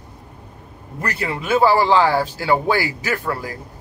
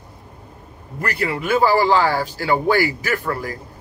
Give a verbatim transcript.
we can live our lives in a way differently